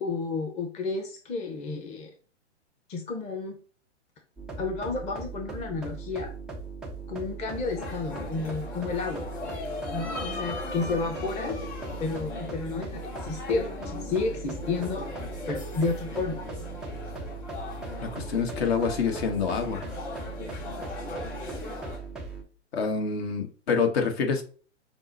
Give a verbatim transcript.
o, o crees que, que es como un... A ver, vamos a, vamos a poner una analogía, como un cambio de estado, como, como el agua, ¿no? O sea, que se evapora, pero, pero no deja de existir, o sea, sigue existiendo, pero de otra forma. La cuestión es que el agua sigue siendo agua. Um, pero te refieres